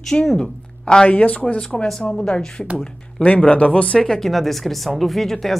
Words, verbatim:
Aí as coisas começam a mudar de figura. Lembrando a você que aqui na descrição do vídeo tem as